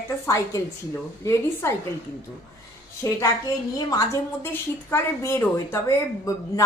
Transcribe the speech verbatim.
একটা সাইকেল ছিল, ladies cycle, কিন্তু সেটাকে নিয়ে মাঝে মধ্যে শীতকালে বেরোয়, তবে